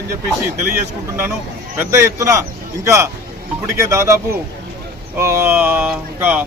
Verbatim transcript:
అని చెప్పేసి తెలియజేసుకుంటున్నాను. పెద్ద ఎత్తున ఇంకా ఇప్పటికే దాదాపు ఒక